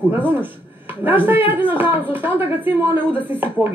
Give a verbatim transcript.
Razumeš? Znaš šta je jedino žalostno? Što onda kad si ima one udasi si poginuo.